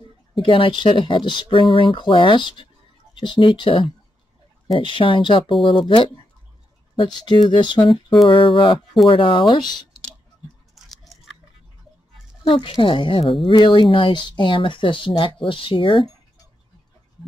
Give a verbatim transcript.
Again, I said it had the spring ring clasp. Just need to, and it shines up a little bit. Let's do this one for uh, four dollars. Okay, I have a really nice amethyst necklace here.